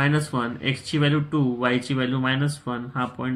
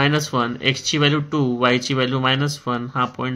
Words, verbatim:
minus one, एक्सची value to, वायची value minus one, हा point